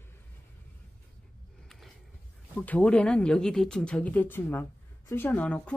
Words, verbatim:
뭐 겨울에는 여기 대충 저기 대충 막 쑤셔 넣어놓고